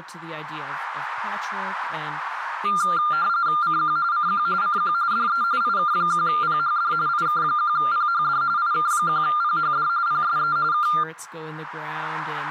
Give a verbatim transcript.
to the idea of, of patchwork and things like that. Like you, you, you have to, you have to think about things in a in a in a different way. Um, it's not, you know, I, I don't know, carrots go in the ground and